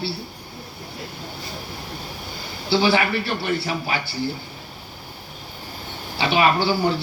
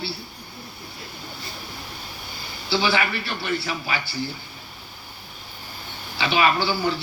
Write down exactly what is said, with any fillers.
तो बस આપણે જો પરીક્ષામાં પાસ છીએ આ તો આપણો તો મરજી